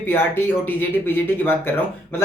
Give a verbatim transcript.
PRT और TGT PGT की बात कर रहा हूँ, मतलब